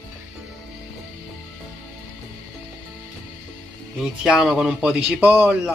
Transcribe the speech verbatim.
Iniziamo con un po' di cipolla.